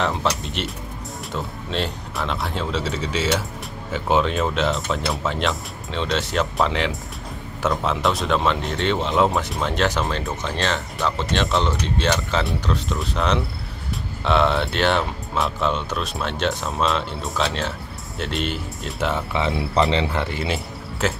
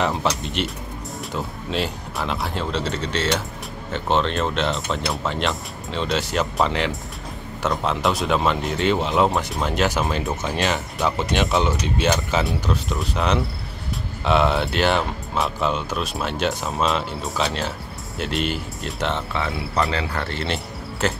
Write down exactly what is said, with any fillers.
empat biji. Tuh, nih anakannya udah gede-gede ya, ekornya udah panjang-panjang. Ini udah siap panen. Terpantau sudah mandiri walau masih manja sama indukannya. Takutnya kalau dibiarkan terus-terusan uh, dia bakal terus manja sama indukannya. Jadi kita akan panen hari ini. Oke.